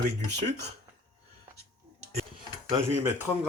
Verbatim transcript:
avec du sucre. Et là, je vais y mettre trente